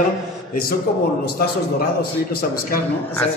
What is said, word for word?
Son como los tazos dorados, irlos a buscar, ¿no? O sea,